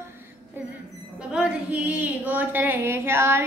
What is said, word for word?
Bhagavad-hi Gochara